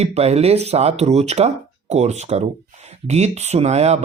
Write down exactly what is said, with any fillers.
पहले सात रोज का कोर्स करो। गीत सुनाया